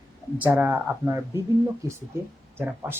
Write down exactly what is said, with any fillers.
যারা আপনার বিভিন্ন কিস্তিতে যারা পাশে